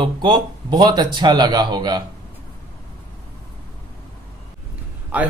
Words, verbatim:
आपको बहुत अच्छा लगा होगा।